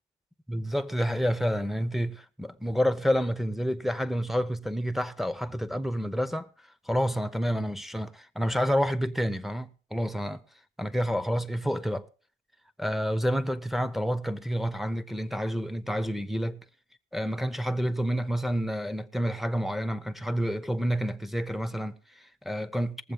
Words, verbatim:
بالظبط، دي حقيقة فعلا. يعني انت مجرد فعلا ما تنزلي تلاقي حد من صحابك مستنيكي تحت، او حتى تتقابلوا في المدرسة، خلاص انا تمام، انا مش انا مش عايز اروح البيت تاني، فاهمة؟ خلاص انا انا كده خلاص ايه، فقت بقى. آه وزي ما انت قلت فعلا، الطلبات كانت بتيجي لغايه عندك، اللي انت عايزه اللي انت عايزه بيجي لك. آه ما كانش حد بيطلب منك مثلا آه، انك تعمل حاجه معينه، ما كانش حد بيطلب منك انك تذاكر مثلا. آه كان